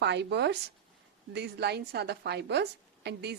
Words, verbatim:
fibers. These lines are the fibers and these